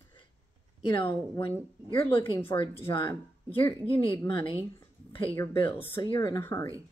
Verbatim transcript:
you know, when you're looking for a job, you're, you need money, pay your bills, so you're in a hurry.